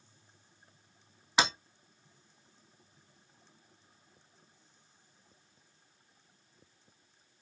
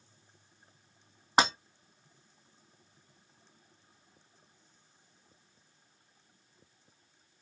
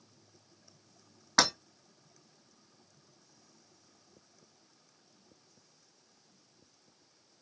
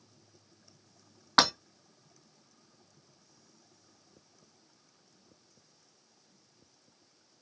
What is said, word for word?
(no speech)